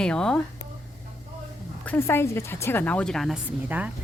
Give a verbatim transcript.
큰 사이즈가 자체가 나오질 않았습니다.